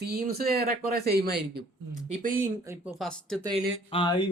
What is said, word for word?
Themes ഏറെക്കുറെ same ആയിരിക്കും. ഇപ്പൊ ഈ ഇപ്പൊ ഫസ്റ്റത്തേല്